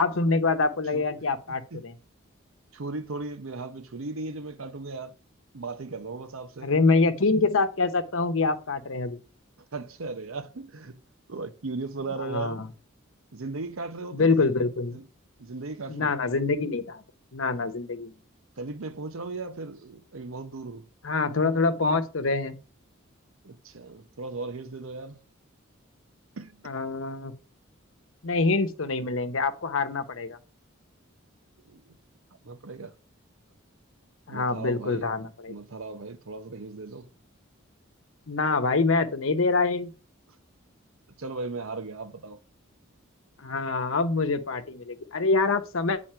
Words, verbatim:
आप सुनने के बाद आपको लगेगा कि आप काट तो दें। छुरी थोड़ी मेरे हाथ में छुरी नहीं है जो मैं काटूंगा यार, बात ही कर रहा हूँ बस आपसे। अरे मैं यकीन के साथ कह सकता हूँ कि आप काट रहे हैं अभी। अच्छा अरे यार तो क्यूरियस बना रहे हो यार। जिंदगी काट रहे हो? बिल्कुल बिल्कुल जिंदगी काट। ना ना जिंदगी नहीं काट, ना ना जिंदगी। करीब में पहुंच रहा हूँ या फिर बहुत दूर हूँ? हाँ थोड़ा थोड़ा पहुंच तो रहे हैं। अच्छा थोड़ा सा और हिंट दे दो यार। आ, नहीं हिंट्स तो नहीं मिलेंगे, आपको हारना पड़ेगा। हारना पड़ेगा? हाँ बिल्कुल हारना पड़ेगा। मत हारो भाई, थोड़ा सा हिंट दे दो। ना भाई मैं तो नहीं दे रहा हिंट। चलो भाई मैं हार गया, आप बताओ। हाँ अब मुझे पार्टी मिलेगी। अरे यार आप समय